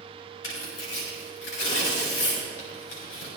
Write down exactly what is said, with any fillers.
(no speech)